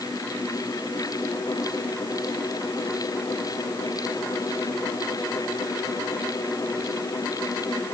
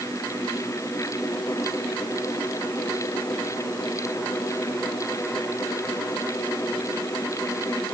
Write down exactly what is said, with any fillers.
(no speech)